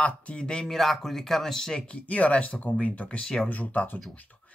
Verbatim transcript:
fatti dei miracoli di carne secchi, io resto convinto che sia un risultato giusto.